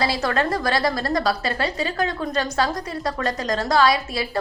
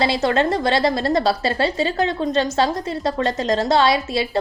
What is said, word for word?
அதனைத் தொடர்ந்து விரதம் இருந்த பக்தர்கள் திருக்கழுக்குன்றம் சங்க தீர்த்த குளத்திலிருந்து ஆயிரத்தி எட்டு